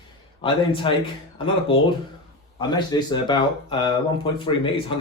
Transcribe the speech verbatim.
I then take another board. I measure this at about uh, one point three meters,